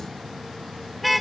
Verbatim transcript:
(no speech)